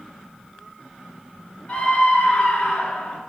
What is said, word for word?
(no speech)